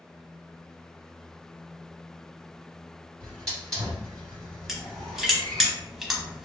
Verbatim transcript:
(no speech)